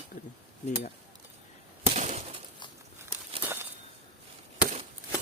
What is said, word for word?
นี่ครับ